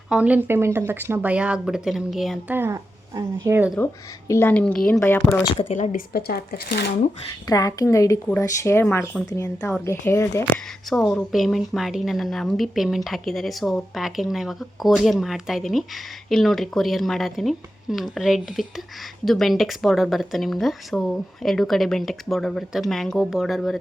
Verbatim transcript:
Online payment ಅಂದ ತಕ್ಷಣ ಭಯ ಆಗಿಬಿಡುತ್ತೆ ನಮಗೆ ಅಂತ ಹೇಳಿದ್ರು. ಇಲ್ಲ, ನಿಮ್ಗೆ ಏನು ಭಯ ಪಡೋ ಅವಶ್ಯಕತೆ ಇಲ್ಲ, ಡಿಸ್ಪ್ಯಾಚ್ ಆದ ತಕ್ಷಣ ನಾನು ಟ್ರ್ಯಾಕಿಂಗ್ ಐ ಡಿ ಕೂಡ ಶೇರ್ ಮಾಡ್ಕೊತೀನಿ ಅಂತ ಅವ್ರಿಗೆ ಹೇಳಿದೆ. ಸೊ ಅವರು ಪೇಮೆಂಟ್ ಮಾಡಿ ನನ್ನನ್ನು ನಂಬಿ ಪೇಮೆಂಟ್ ಹಾಕಿದ್ದಾರೆ. ಸೊ ಅವ್ರ ಪ್ಯಾಕಿಂಗ್ನ ಇವಾಗ ಕೊರಿಯರ್ ಮಾಡ್ತಾಯಿದ್ದೀನಿ. ಇಲ್ಲಿ ನೋಡಿರಿ, ಕೊರಿಯರ್ ಮಾಡತ್ತೀನಿ. ರೆಡ್ ವಿತ್ ಇದು ಬೆಂಟೆಕ್ಸ್ ಬಾರ್ಡರ್ ಬರುತ್ತೆ ನಿಮ್ಗೆ. ಸೊ ಎರಡು ಕಡೆ ಬೆಂಟೆಕ್ಸ್ ಬಾರ್ಡರ್ ಬರುತ್ತೆ, ಮ್ಯಾಂಗೋ ಬಾರ್ಡರ್ ಬರುತ್ತೆ.